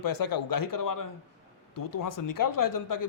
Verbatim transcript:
पैसा का उगाही करवा रहे हैं, तो वो तो वहाँ से निकाल रहा है जनता के